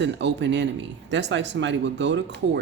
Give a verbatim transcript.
an open enemy. That's like somebody would go to court